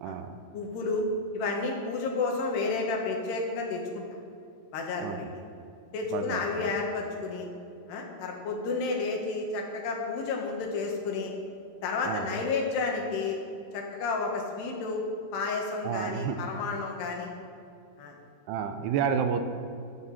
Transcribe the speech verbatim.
ఆ! పువ్వులు ఇవన్నీ పూజ కోసం వేరేగా ప్రత్యేకంగా తెచ్చుకుంటాం అవును. బజారుకెళ్ళి. తెచ్చుకుని బజార్. అవి అవును. ఏర్పరచుకుని ఆ! తర పొద్దున్నే లేచి చక్కగా పూజ ముందు చేసుకుని, తర్వాత అవును. నైవేద్యానికి చక్కగా ఒక స్వీటు, పాయసం ఆ! కానీ, పరమాన్నం కానీ ఆ! ఆ! ఇదే అడగబోతున్నా.